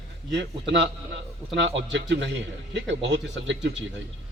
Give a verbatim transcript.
ये उतना उतना ऑब्जेक्टिव नहीं है, ठीक है, बहुत ही सब्जेक्टिव चीज़ है।